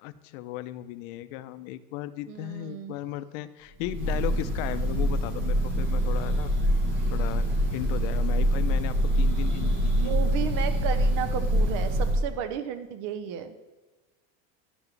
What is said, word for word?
अच्छा, वो वाली मूवी नहीं है क्या? हम एक बार जीते हैं, एक हम्म। बार मरते हैं। ये डायलॉग किसका है? मतलब वो बता दो मेरे को, फिर मैं थोड़ा है ना, थोड़ा हिंट हो जाएगा। मैं भाई मैंने आपको तीन तीन हिंट दी थी। मूवी में करीना कपूर है, सबसे बड़ी हिंट यही है।